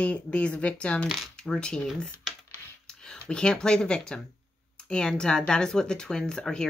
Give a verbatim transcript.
these victim routines. We can't play the victim. And uh, that is what the twins are here